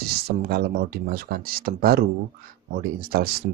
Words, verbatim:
sistem kalau mau dimasukkan sistem baru, mau diinstal sistem